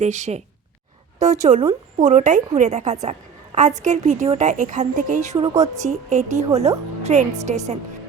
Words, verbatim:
উদ্দেশ্যে। তো চলুন পুরোটাই ঘুরে দেখা যাক। আজকের ভিডিওটা এখান থেকেই শুরু করছি। এটি হলো ট্রেন স্টেশন।